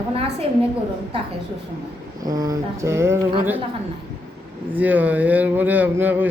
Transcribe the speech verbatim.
এখন আছে এমনি গরম থাকে সবসময়। আচ্ছা এরপরে এরপরে আপনি